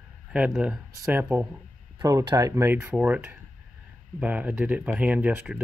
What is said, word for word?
Had the sample prototype made for it. By, I did it by hand yesterday.